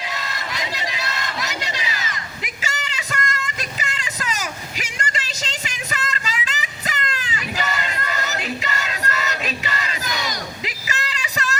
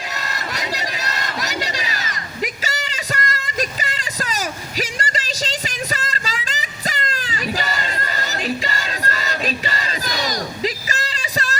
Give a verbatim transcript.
धिक्कार असो धिक्कार असो